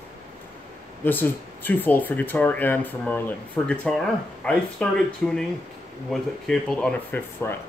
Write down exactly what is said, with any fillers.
This is twofold for guitar and for Merlin. For guitar, I started tuning with it capled on a fifth fret.